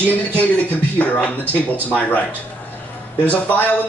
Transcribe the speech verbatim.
She indicated a computer on the table to my right. There's a file in